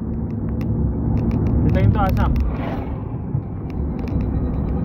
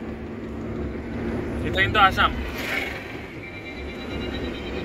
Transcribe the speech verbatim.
Kita itu asam.